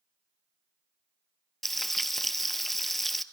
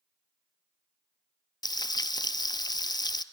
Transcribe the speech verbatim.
(no speech)